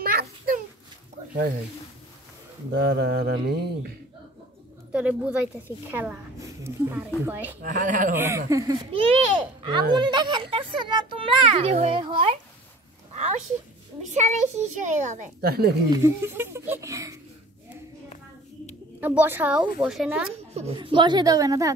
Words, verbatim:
high high দাঁড়া আর আমি তোরে বুঝাইতেছি খেলা আরে কয় আরে আর হলো না বিয়ে আগুন দেখাতেছ না তোমরা যদি হয়ে হয় আও বিশাল শীষ হয়ে যাবে তাই নাকি বসাও বসে না বসে দেবে না থাক